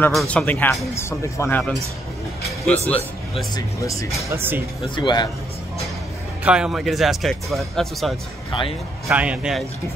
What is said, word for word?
Whenever something happens, something fun happens. Let's, let, let's see, let's see. Let's see. Let's see what happens. Cayenne might get his ass kicked, but that's besides. Cayenne? Cayenne, yeah.